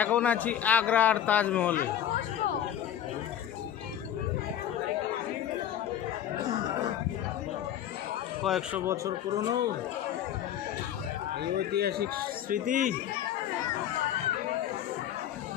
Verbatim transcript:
এখন আছি আগ্রার তাজমহলে। কয়েকশো বছর পুরনো এই ঐতিহাসিক স্মৃতি।